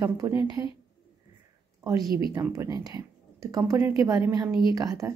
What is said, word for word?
Component है और ये भी कंपोनेंट है। तो कंपोनेंट के बारे में हमने ये कहा था